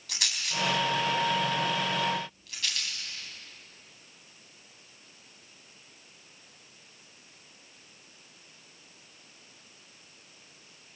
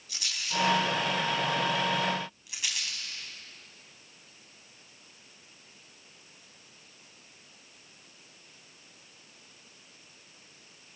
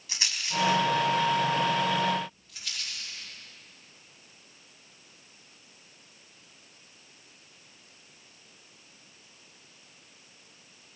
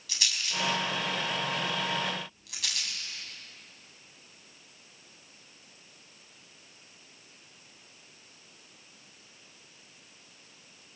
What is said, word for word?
(no speech)